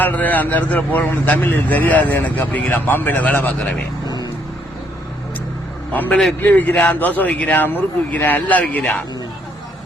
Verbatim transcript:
அந்த இடத்துல போகணும், தமிழ் தெரியாது எனக்கு அப்படிங்கிறான். பாம்பேல வேலை பார்க்கறவன் பாம்பேல இட்லி வைக்கிறான், தோசை வைக்கிறான், முறுக்கு வைக்கிறான், எல்லாம் வைக்கிறான்.